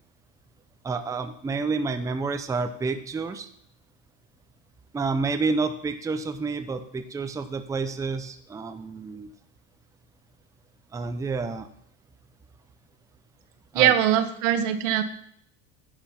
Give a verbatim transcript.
Uh, uh, mainly, my memories are pictures. Uh, maybe not pictures of me, but pictures of the places. Um, and yeah, Yeah, uh, well, of course, I cannot.